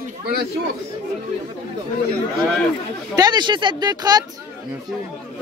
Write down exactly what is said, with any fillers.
Pas la source. T'as des chaussettes de crotte? Merci.